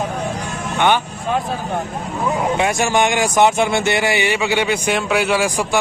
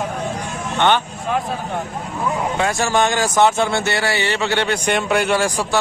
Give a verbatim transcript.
हाँ पैंसठ मांग रहे हैं, साठ साठ में दे रहे हैं। ये बकरे भी सेम प्राइस वाले सत्तर